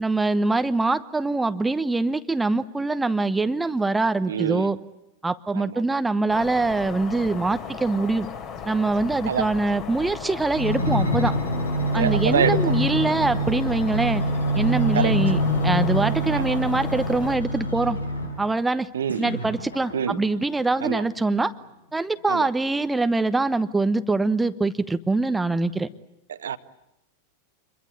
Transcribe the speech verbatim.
நம்ம இந்த மாரி மாத்தணும் அப்படின்னு என்னைக்கு நமக்குள்ள நம்ம எண்ணம் வர ஆரம்பிக்குதோ, ம். அப்ப மட்டும் தான் நம்மளால வந்து மாத்திக்க முடியும். நம்ம வந்து அதான். அதுக்கான முயற்சிகள எடுப்போம் அப்பதான். அந்த அப்பதான் எண்ணம் எடுப்போம். இல்ல அப்படின்னு வைங்களேன், எண்ணம் இல்லை கரெக்ட். அது பாட்டுக்கு நம்ம என்ன மார்க் எடுக்கிறோமோ எடுத்துட்டு போறோம். அவ்வளதானே ம். பின்னாடி படிச்சுக்கலாம். ம். அப்படி இப்படின்னு ஏதாவது ஆமா, நெனச்சோம்னா, கண்டிப்பா ஆமா. அதே நிலைமையில தான் நமக்கு வந்து தொடர்ந்து போய்க்கிட்டு இருக்கும்னு நான் நெனைக்கிறேன்.